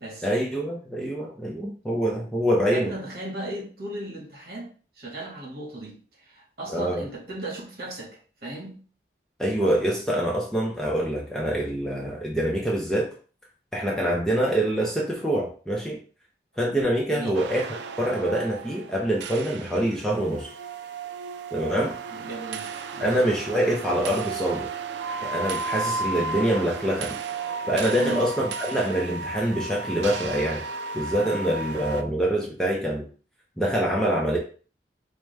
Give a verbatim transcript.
بس. أيوه، أيوه، أيوه، هو ده، هو فأنت بعينه. تخيّل بقى إيه طول الامتحان شغّال على النقطة دي، أصلًا آه. أنت بتبدأ شُك في نَفْسك، فاهم؟ أيوه، يا اسطى أنا أصلًا هاقول لك، أنا ال الديناميكا بالذات، إحنا كان عندنا السِت فروع ماشي، فالديناميكا جميل. هو آخر فرع بدأنا فيه قبل الfinal بحوالي شهر ونُص. تمام؟ جميل. أنا مش واقف على أرض صلبة، أنا حاسس إن الدنيا ملخلخة، فأنا داخل إمم. أصلًا مقلّق من الامتحان بشكل بشع يعني، بالذات إن المُدرِّس بتاعي كان دخل عمل عملية